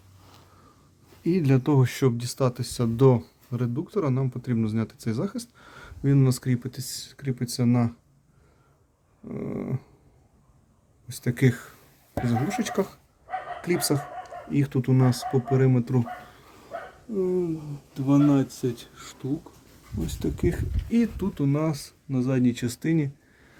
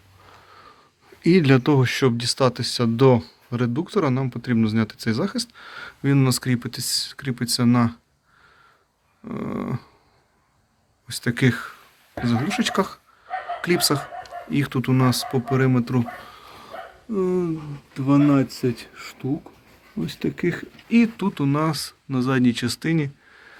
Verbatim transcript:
І для того, щоб дістатися до редуктора, нам потрібно зняти цей захист. Він у нас кріпиться, кріпиться на е, ось таких заглушечках, кліпсах. Їх тут у нас по периметру дванадцять штук. Ось таких. І тут у нас на задній частині